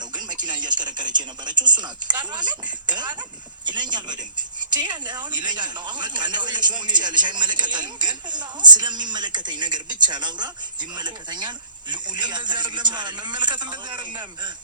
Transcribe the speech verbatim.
ግን መኪና እያሽከረከረች የነበረችው እሱ ናት። ይለኛል በደንብ ይለኛል። እንደፈለግሽ መሆን ትችያለሽ፣ አይመለከተንም። ግን ስለሚመለከተኝ ነገር ብቻ ላውራ። ይመለከተኛል። ልዑሌ መመልከት እንደዚህ አይደለም።